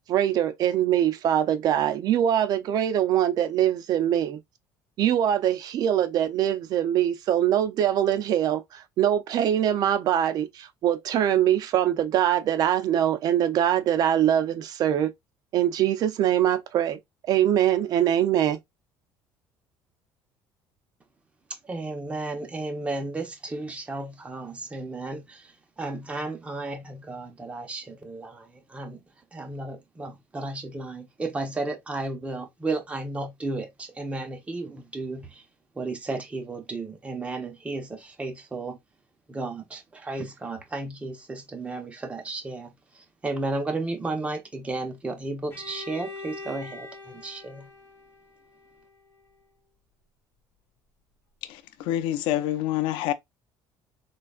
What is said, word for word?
greater in me, Father God. You are the greater one that lives in me. You are the healer that lives in me. So no devil in hell, no pain in my body will turn me from the God that I know and the God that I love and serve. In Jesus' name I pray. Amen and amen. Amen, amen. This too shall pass. Amen. Um, am I a God that I should lie? I'm, I'm not a, well, that I should lie. If I said it, I will. Will I not do it? Amen. He will do what he said he will do. Amen. And he is a faithful God. Praise God. Thank you, Sister Mary, for that share. Amen. I'm going to mute my mic again. If you're able to share, please go ahead and share. Greetings, everyone. I have